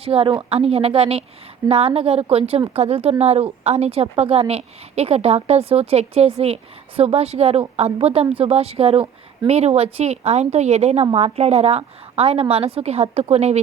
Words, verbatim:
గారు అని అనగానే నాన్నగారు కొంచెం కదులుతున్నారు అని చెప్పగానే ఇక డాక్టర్సు చెక్ చేసి సుభాష్ గారు అద్భుతం సుభాష్ గారు, మీరు వచ్చి ఆయనతో ఏదైనా మాట్లాడారా? ఆయన మనసుకి హత్తుకునే